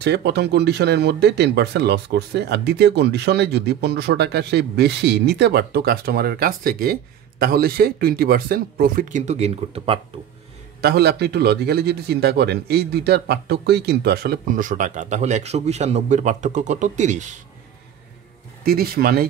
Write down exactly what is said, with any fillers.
সে প্রথম কন্ডিশনের মধ্যে টেন পার্সেন্ট লস করছে। আর দ্বিতীয় কন্ডিশনে যদি পনেরোশো টাকা সে বেশি নিতে পারতো কাস্টমারের কাছ থেকে, তাহলে সে টোয়েন্টি পার্সেন্ট প্রফিট কিন্তু গেইন করতে পারতো। তাহলে আপনি একটু লজিক্যালি যদি চিন্তা করেন, এই দুইটার পার্থক্যই কিন্তু আসলে পনেরোশো টাকা। তাহলে একশো বিশ আর নব্বইয়ের পার্থক্য কত? তিরিশ। তিরিশ মানেই